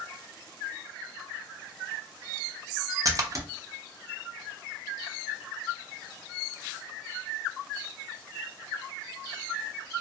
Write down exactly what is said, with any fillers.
(no speech)